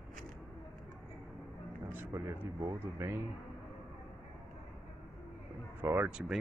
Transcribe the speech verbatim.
As folhas de boldo bem, bem forte, bem